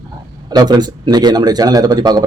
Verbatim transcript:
hello friends, இன்றைக்கி நம்மளுடைய channel எதை பற்றி பார்க்க